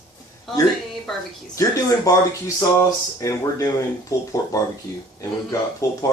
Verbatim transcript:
Homemade barbecue sauce. You're doing barbecue sauce, and we're doing pulled pork barbecue. And mm-hmm. we've got pulled pork.